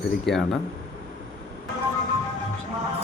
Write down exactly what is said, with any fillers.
ധരിക്കുകയാണ്.